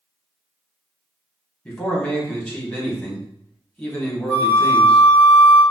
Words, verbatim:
Before a man can achieve anything, even in worldly things,